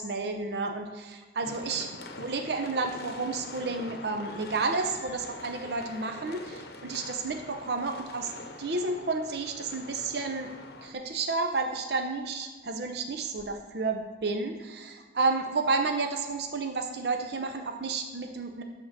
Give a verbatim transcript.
melden. Ne? Und also ich lebe ja in einem Land, wo Homeschooling ähm, legal ist, wo das auch einige Leute machen und ich das mitbekomme. Und aus diesem Grund sehe ich das ein bisschen kritischer, weil ich da nicht, persönlich nicht so dafür bin. Ähm, wobei man ja das Homeschooling, was die Leute hier machen, auch nicht mit dem